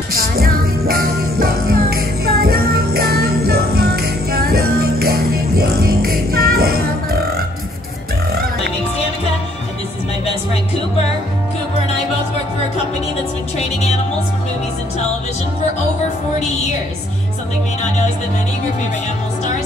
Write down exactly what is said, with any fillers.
Best friend Cooper. Cooper and I both work for a company that's been training animals for movies and television for over forty years. Something we may not know is that many of your favorite animal stars